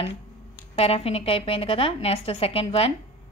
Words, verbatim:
పారాఫినిక్ అయిపోయింది కదా. Next second one